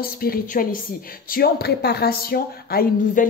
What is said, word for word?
spirituelle ici. Tu es en préparation à une nouvelle